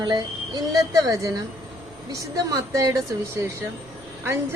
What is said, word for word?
ഇന്നത്തെ വചനം വിശുദ്ധ മത്തായിയുടെ സുവിശേഷം അഞ്ച്